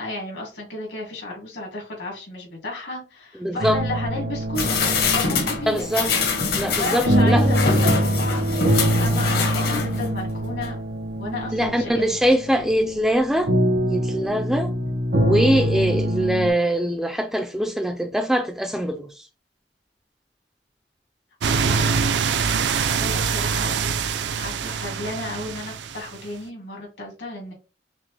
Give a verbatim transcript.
آه، يعني ما أصلًا كده، كده ما فيش عروسة هتاخد عفش مش بتاعها، فإحنا بالضبط. اللي هنلبس كُلّه، فاهمة قصدي كده؟ بالضبط، لأ فأنا بالضبط، مش لأ. عايزة مثلًا فاهمة، الحاجة تفضل مركونة وأنا لأ أصلًا أنا اللي شايلة شايفة يتلغى، يتلغى و آآ ال ال حتى الفلوس اللي هتدّفع تتقسم بالنُص. برضه شايفة حاسة خجلانة أوي إن أنا أفتحه تاني المرّة التالتة، لإن